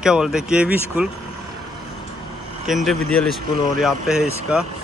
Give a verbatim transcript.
क्या बोलते हैं, केवी स्कूल, केंद्रीय विद्यालय स्कूल, और यहाँ पे है इसका